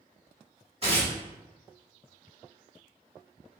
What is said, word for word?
(no speech)